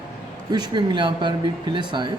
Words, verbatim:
üç bin miliamper bir pile sahip.